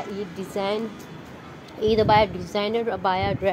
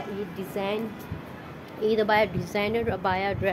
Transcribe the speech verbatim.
ये डिज़ाइन ये abaya designer abaya dress